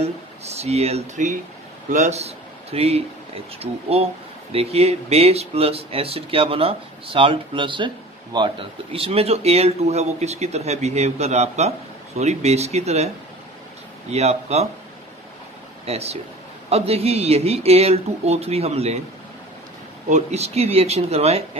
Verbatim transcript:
C L three plus three H two O. देखिए base plus acid क्या बना, salt plus water. तो इसमें जो ए एल टू है वो किसकी तरह बिहेव कर रहा है आपका, सॉरी बेस की तरह, ये आपका एसिड। अब देखिए यही A L two O three हम लें और इसकी रिएक्शन करवाएं